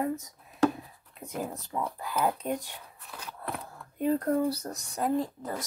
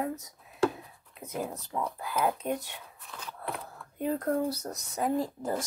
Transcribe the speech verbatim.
Because in a small package. Here comes the Sunny, the